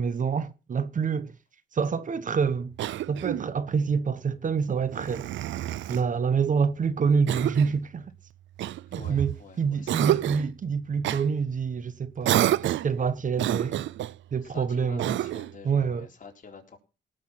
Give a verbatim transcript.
maison la plus ça ça peut être, heu, ça peut être apprécié par certains, mais ça va être, heu, la la maison la plus connue du du quartier. Ouais, Mais ouais, qui ouais, dit c'est qui vrai. dit qui dit plus connue dit, je sais pas, qu'elle va attirer des des Ça attire problèmes. l'attention Ouais, déjà, ouais. ouais, ça attire l'atten